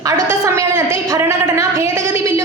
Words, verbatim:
അടുത്ത സമ്മേളനത്തിൽ ഭരണഘടനാ ഭേദഗതി ബില്ല്